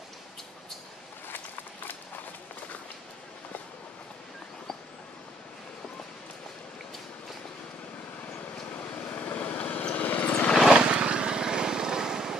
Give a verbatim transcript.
(no speech)